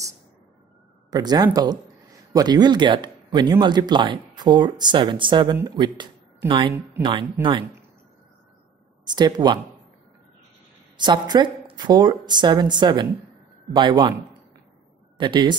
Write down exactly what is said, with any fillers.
For example, what you will get when you multiply four seventy-seven with nine ninety-nine. Step one. Subtract four seventy-seven by one. That is,